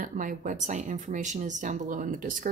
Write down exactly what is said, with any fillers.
My website information is down below in the description.